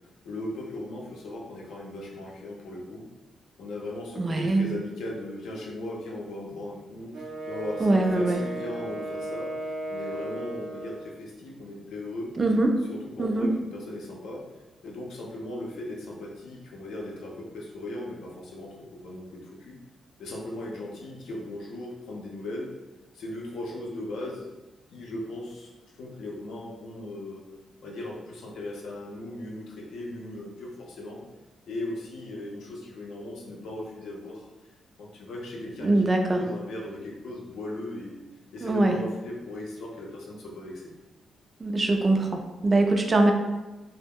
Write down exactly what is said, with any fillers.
Le peuple roumain, il faut savoir qu'on est quand même vachement accueillant pour le coup. On a vraiment ce côté Ouais. très amical de «Viens chez moi, viens, on va boire un coup, viens, on va Ouais, faire ouais, faire ci, ouais. viens, on va faire ça». On est vraiment, on peut dire, très festif, on est très heureux, Mmh mh. surtout quand on Mmh voit qu'une mh. personne est sympa et donc simplement le fait d'être sympathique, on va dire d'être à peu près souriant, mais pas forcément trop, faut pas non plus être faux cul, mais simplement être gentil, dire bonjour, prendre des nouvelles, c'est deux trois choses de base qui, je pense, font que les Roumains vont, heu, on va dire, un peu plus s'intéresser à nous, mieux nous traiter, mieux nous accueillir forcément et aussi, heu, une chose qu'il faut énormément, c'est ne pas refuser à boire. Quand tu vois que chez quelqu'un Mmh, qui veut d'accord. un verre de quelque chose, bois-le et essaie de pas Ouais. refuser pour histoire que la personne soit pas vexée. Mmh, je comprends. Bah, écoute, je te remer